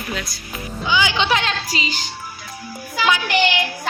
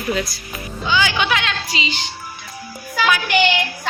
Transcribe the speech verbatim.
হয়েছে। ওই কোথায় যাচ্ছিস? সানডে